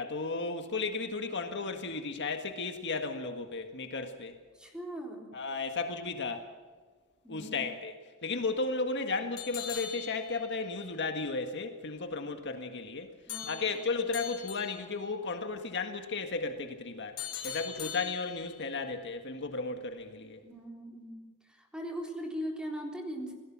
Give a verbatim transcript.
तो उसको लेके भी थोड़ी कंट्रोवर्सी हुई थी, शायद से केस किया था उन लोगों पे, मेकर्स पे। हाँ ऐसा कुछ भी था उस टाइम पे, लेकिन वो तो उन लोगों ने जानबूझ के मतलब ऐसे शायद क्या पता है न्यूज़ उड़ा दी हो ऐसे फिल्म को प्रमोट करने के लिए। बाकी एक्चुअल उतना कुछ हुआ नहीं, क्योंकि वो कंट्रोवर्सी जानबूझ के ऐसे करते कितनी बार, ऐसा कुछ होता नहीं और न्यूज़ फैला देते हैं फिल्म को प्रमोट करने के लिए। अरे उस लड़की का क्या नाम था जिन